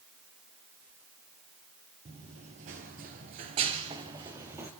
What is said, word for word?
(no speech)